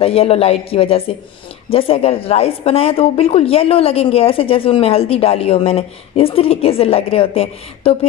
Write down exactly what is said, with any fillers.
सकता है yellow light की वजह से। जैसे अगर राइस बनाया तो वो बिल्कुल येलो लगेंगे, ऐसे जैसे उनमें हल्दी डाली हो मैंने, इस तरीके से लग रहे होते हैं। तो फिर